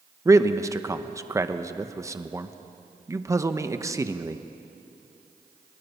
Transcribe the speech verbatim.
"Really, Mister Collins," cried Elizabeth with some warmth, "you puzzle me exceedingly.